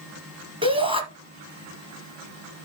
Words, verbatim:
(no speech)